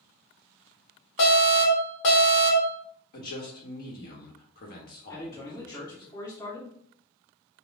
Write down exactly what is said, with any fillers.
A just medium prevents all. Had he joined the church before he started?